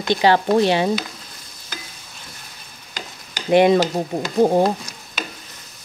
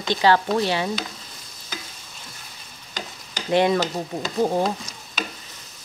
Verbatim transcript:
Tika po yan. Then, magbubuo-buo.